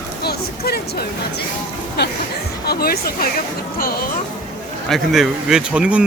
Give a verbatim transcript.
어, 스크래치 얼마지? 아, 벌써 가격부터. 아니 근데 왜 전군